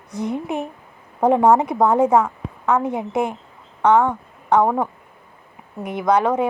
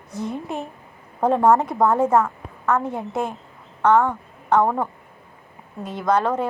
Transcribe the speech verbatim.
ఏంటి వాళ్ళ నాన్నకి బాగాలేదా అని అంటే, అవును, ఇవాళ రేపు